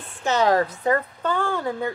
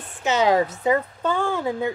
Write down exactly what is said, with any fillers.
Scarves, they're fun and they're